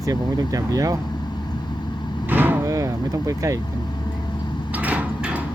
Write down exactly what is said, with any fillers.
เสียบอกไม่ต้องจับเดี๋ยวเออไม่ต้องไปใกล้